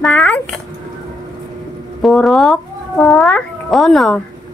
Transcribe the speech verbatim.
Bag. Purok. Purok. Ono.